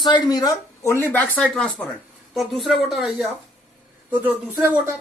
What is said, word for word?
Side mirror, only back side transparent. तो अब दूसरे वोटर आइए आप, तो जो दूसरे वोटर